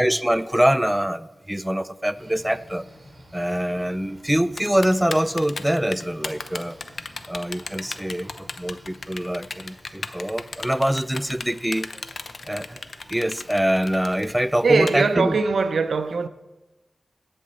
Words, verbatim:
Ayushmann Khurrana, he's one of the fabulous actor, and few few others are also there as well. Like uh, uh, you can say what more people I can think of. Nawazuddin Siddiqui. Uh, yes, and uh, if I talk about Hey, you're acting, talking about you're talking about